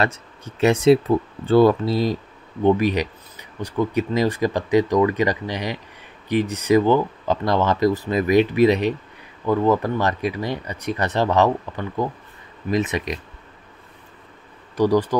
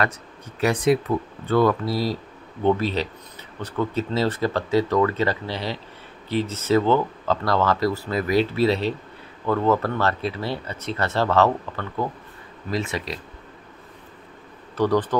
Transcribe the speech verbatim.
आज कि कैसे जो अपनी गोभी है उसको कितने उसके पत्ते तोड़ के रखने हैं कि जिससे वो अपना वहाँ पे उसमें वेट भी रहे और वो अपन मार्केट में अच्छी खासा भाव अपन को मिल सके। तो दोस्तों